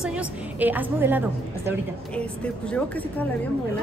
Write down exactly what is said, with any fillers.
años eh, has modelado hasta ahorita? Este, pues llevo casi toda la vida modelando.